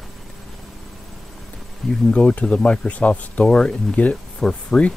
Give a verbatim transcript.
You can go to the Microsoft Store and get it for free.